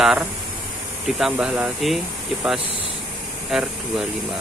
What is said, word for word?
ditambah lagi kipas R dua puluh lima.